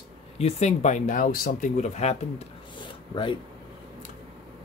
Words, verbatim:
You think by now something would have happened, right?